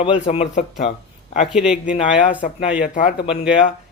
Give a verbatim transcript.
प्रबल समर्थक था। आखिर एक दिन आया, सपना यथार्थ बन गया।